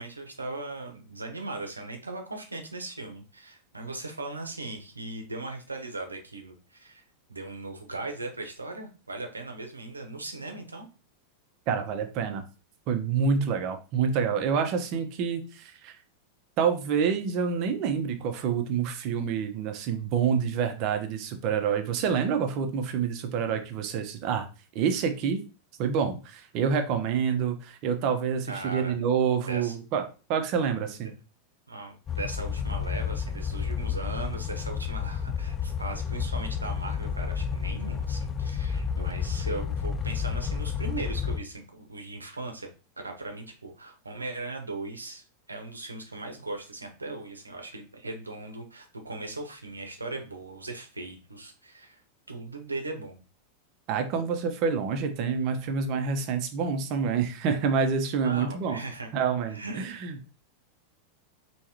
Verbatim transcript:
eu estava desanimado, assim, eu nem estava confiante nesse filme. Mas você falando assim, que deu uma revitalizada aqui, deu um novo gás, é, pra história, vale a pena mesmo ainda, no cinema então? Cara, vale a pena. Foi muito legal, muito legal. Eu acho assim que talvez eu nem lembre qual foi o último filme assim bom de verdade de super-herói. Você lembra qual foi o último filme de super-herói que você... Ah, esse aqui foi bom. Eu recomendo, eu talvez assistiria de Ah, novo. dessa, Qual, qual que você lembra assim? não, dessa última leva, assim, desses últimos anos, dessa última fase, principalmente da Marvel, cara, acho que nenhum, assim. Mas eu vou pensando assim nos primeiros que eu vi, assim, os de infância, cara, pra mim, tipo, Homem-Aranha dois é um dos filmes que eu mais gosto, assim, até hoje, assim, eu acho ele redondo do começo ao fim, a história é boa, os efeitos, tudo dele é bom. Ai, como você foi longe, tem mais filmes mais recentes bons também. Mas esse filme é muito Não, bom, realmente.